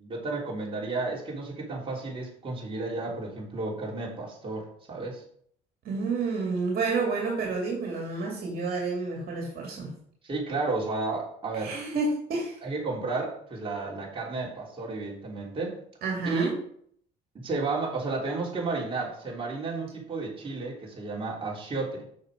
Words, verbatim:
Yo te recomendaría, es que no sé qué tan fácil es conseguir allá, por ejemplo, carne de pastor, ¿sabes? Mm, bueno, bueno, pero dímelo nomás y yo haré mi mejor esfuerzo. Sí, claro, o sea, a ver, hay que comprar pues la, la carne de pastor, evidentemente, Ajá, y se va, a ma- o sea, la tenemos que marinar. Se marina en un tipo de chile que se llama achiote.